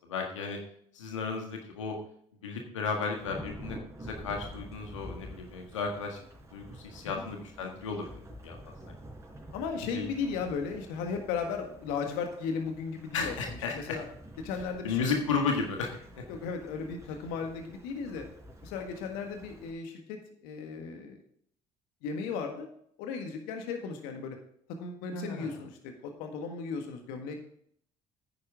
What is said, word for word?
Belki, hani, sizin aranızdaki o birlik, beraberlik veya birbirinize karşı duyduğunuz o, ne bileyim, eee, güzel arkadaşlık duygusu, hissiyatını da güçlendiriyor olabilir bir yandan sanki. Ama şey gibi değil ya, böyle, işte, hadi hep beraber lacivert giyelim bugün gibi değil ortam. İşte, mesela geçenlerde bir Bir müzik grubu gibi. Yok, evet, öyle bir takım hâlinde gibi değiliz de mesela geçenlerde bir, eee, şirket, eee, yemeği vardı. Oraya gidecektik. Yani şey konuştuk, yani, böyle, takım elbise mi giyiyorsunuz, işte, kot pantolon mu giyiyorsunuz, gömlek